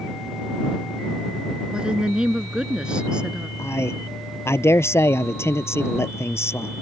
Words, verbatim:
What in the name of goodness, said I. I, I dare say I've a tendency to let things slide.